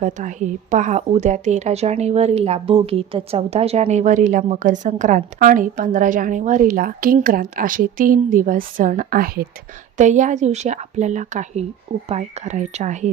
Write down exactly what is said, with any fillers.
आहे. पहा, उद्या तेरा जानेवारीला भोगी, तर चौदा जानेवारीला मकर संक्रांत आणि पंधरा जानेवारीला किंक्रांत असे तीन दिवस सण आहेत. तर या दिवशी आपल्याला काही उपाय करायचे आहेत.